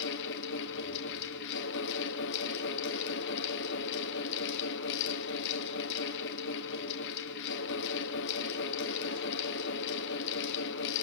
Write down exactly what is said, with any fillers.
(no speech)